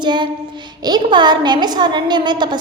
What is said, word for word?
जय। एक बार नैमिषारण्य में तपस्या